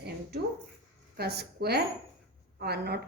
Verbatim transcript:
m two का square r not